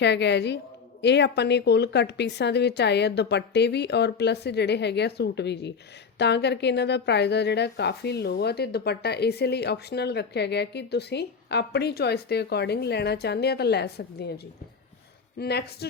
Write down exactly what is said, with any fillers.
ਕਿਹਾ ਗਿਆ ਜੀ। ਇਹ ਆਪਣੇ ਕੋਲ ਕੱਟ ਪੀਸਾਂ ਦੇ ਵਿੱਚ ਆਏ ਆ ਦੁਪੱਟੇ ਵੀ ਔਰ ਪਲੱਸ ਜਿਹੜੇ ਹੈਗੇ ਆ ਸੂਟ ਵੀ ਜੀ, ਤਾਂ ਕਰਕੇ ਇਹਨਾਂ ਦਾ ਪ੍ਰਾਈਸ ਆ ਜਿਹੜਾ ਕਾफ़ी लो ਆ। ਤੇ ਦੁਪੱਟਾ ਇਸੇ ਲਈ ਆਪਸ਼ਨਲ ਰੱਖਿਆ ਗਿਆ ਕਿ ਤੁਸੀਂ ਆਪਣੀ ਚੋਇਸ ਦੇ ਅਕੋਰਡਿੰਗ ਲੈਣਾ ਚਾਹੁੰਦੇ ਆ ਤਾਂ ਲੈ ਸਕਦੇ ਆ ਜੀ। ਨੈਕਸਟ